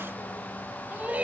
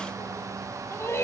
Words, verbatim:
(no speech)